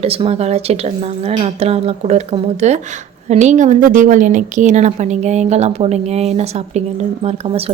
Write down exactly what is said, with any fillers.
சும்மா கலாச்சிட்டு இருந்தாங்க நாத்தனார்லாம் கூட இருக்கும்போது. நீங்கள் வந்து தீபாவளி அன்னைக்கு என்னென்ன பண்ணீங்க, எங்கெல்லாம் போனீங்க, என்ன சாப்பிட்டீங்கன்னு மறக்காமல் சொல்லுங்கள்.